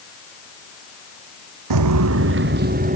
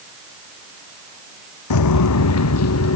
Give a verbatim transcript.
(no speech)